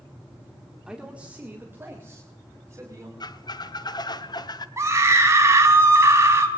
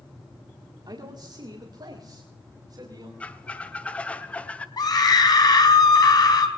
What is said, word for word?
I don't see the place, said the owner.